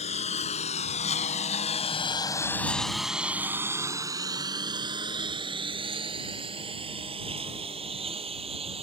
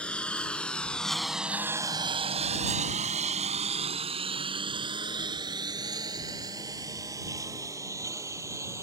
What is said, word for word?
(no speech)